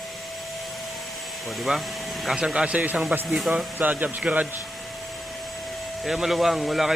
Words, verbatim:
O, di ba? Kasang-kasa yung isang bus dito sa Jobs Garage. Kaya maluwang, wala